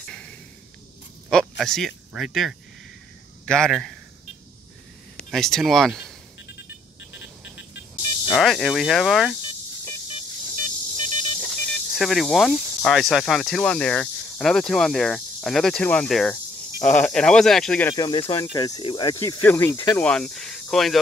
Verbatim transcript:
Oh, I see it right there. Got her. Nice tin wad. Alright, and we have our seventy-one. Alright, so I found a tin wad there, another tin wad there, another tin wad there. Uh, and I wasn't actually going to film this one because I keep filming tin wad coins